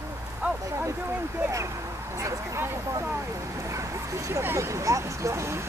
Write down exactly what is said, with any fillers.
Oh, like I'm doing there. Sorry. You should have put that.